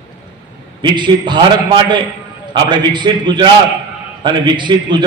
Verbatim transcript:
વિકસિત ભારત માટે આપણે વિકસિત ગુજરાત અને વિકસિત ગુજરાત